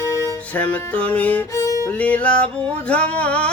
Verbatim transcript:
শ্যাম তুমি লীলা বুঝম